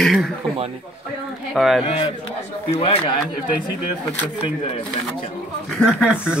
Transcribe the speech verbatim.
For money. Alright. Uh, beware guys, if they see this, but just think that it's gonna kill.